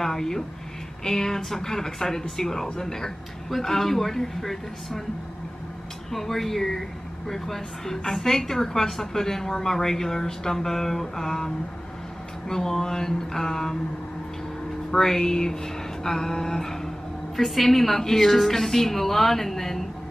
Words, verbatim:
value, and so I'm kind of excited to see what all's in there. What did um, you order for this one? What were your requests? I think the requests I put in were my regulars: Dumbo, um, Mulan, um, Brave. Uh, for Sammy Month, it's just gonna be Mulan and then